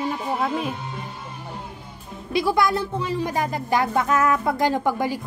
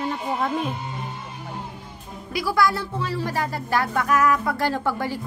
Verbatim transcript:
Na po kami. Di ko pa alam kung anong madadagdag. Baka pag ano, pagbalik